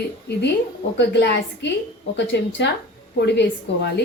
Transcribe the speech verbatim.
ఇది ఒక గ్లాస్కి ఒక చెంచా పొడి వేసుకోవాలి.